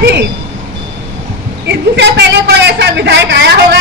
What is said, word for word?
थी। इनसे पहले कोई ऐसा विधायक आया होगा